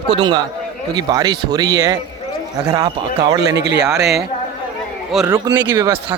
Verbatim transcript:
को दूंगा क्योंकि बारिश हो रही है। अगर आप कावड़ लेने के लिए आ रहे हैं और रुकने की व्यवस्था